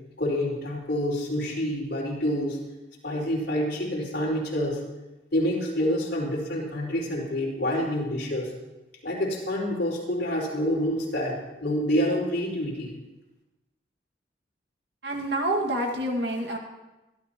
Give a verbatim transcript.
Korean tacos, sushi, burritos, spicy fried chicken sandwiches. They mix flavors from different countries and create wild new dishes. Like it's fun because food has no rules there. No, they allow creativity. And now that you men